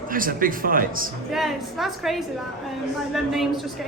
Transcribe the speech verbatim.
Those are big fights. Yeah, it's, that's crazy that um, like them names just get